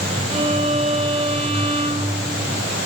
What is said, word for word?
(no speech)